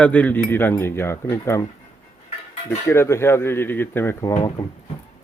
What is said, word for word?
해야 될 일이란 얘기야. 그러니까 늦게라도 해야 될 일이기 때문에 그만큼